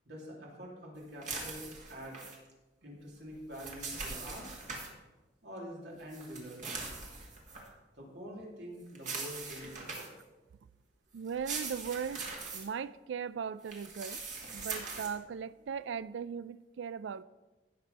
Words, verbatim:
Does the effort of the character add intrinsic value to the art, or is the end result the only thing the world is? Well, the world might care about the result, but the collector and the human care about